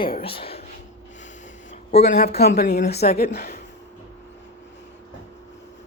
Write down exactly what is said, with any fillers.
We're going to have company in a second.